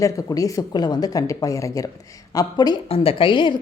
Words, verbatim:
இருக்கக்கூடிய சுக்குல வந்து கண்டிப்பாக இறங்கிடும். அப்படி அந்த கையில்